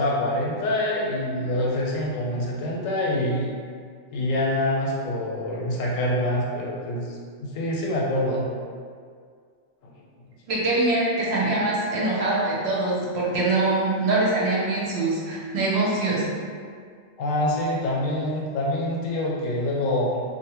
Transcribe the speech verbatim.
a cuarenta y lo ofrecían como en setenta y, y ya nada más por sacar más, pero pues sí, sí me acuerdo. Que Kevin que salía más enojado de todos porque no, no le salían bien sus negocios. Ah, sí, también, también un tío que luego